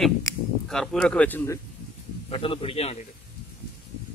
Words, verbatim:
കർപ്പൂരമൊക്കെ വെച്ചിട്ടുണ്ട് പെട്ടെന്ന് പിടിക്കാൻ വേണ്ടിയിട്ട്.